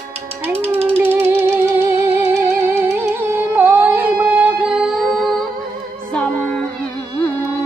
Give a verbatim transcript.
Anh đi mỗi bước dặm